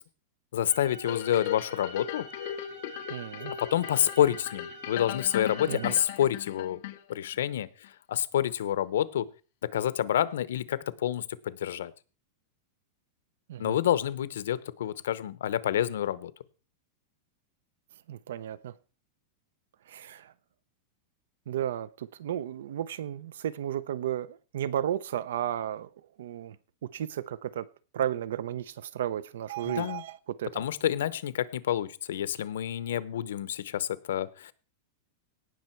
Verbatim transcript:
Заставить его сделать вашу работу, а М. потом поспорить с ним. Вы должны в своей работе Мгм. оспорить его решение, оспорить его работу, доказать обратное или как-то полностью поддержать. Но Мгм. вы должны будете сделать такую вот, скажем, а-ля полезную работу. М, понятно. Да, тут, ну, в общем, с этим уже как бы не бороться, а у учиться, как этот правильно, гармонично встраивать в нашу жизнь Да, вот это. потому что иначе никак не получится. Если мы не будем сейчас это